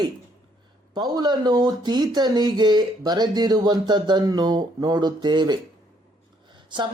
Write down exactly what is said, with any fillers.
ಪೌಲನು ತೀತನಿಗೆ ಬರೆದಿರುವಂಥದ್ದನ್ನು ನೋಡುತ್ತೇವೆ.